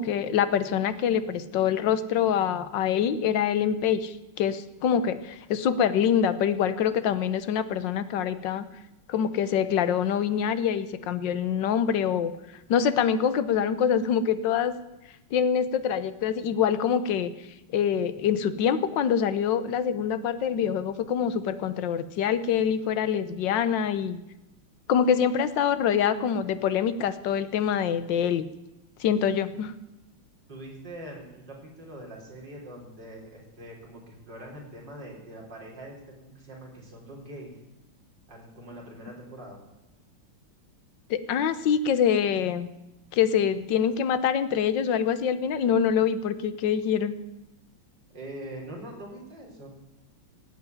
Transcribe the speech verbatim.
que la persona que le prestó el rostro a, a Ellie era Ellen Page, que es como que es súper linda, pero igual creo que también es una persona que ahorita como que se declaró no binaria y se cambió el nombre, o no sé, también como que pasaron cosas, como que todas tienen este trayecto así, igual como que eh, en su tiempo cuando salió la segunda parte del videojuego fue como súper controversial que Ellie fuera lesbiana, y como que siempre ha estado rodeada como de polémicas todo el tema de, de Ellie, siento yo. ¿Tuviste el capítulo de la serie donde este, como que exploran el tema de, de la pareja esta, ¿cómo se llama? Que son dos gays, como en la primera temporada. De, ah, sí, que se, que se tienen que matar entre ellos o algo así al final. No, no lo vi, porque ¿qué dijeron? Eh, no, no, ¿no viste eso?